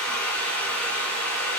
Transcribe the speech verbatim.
(no speech)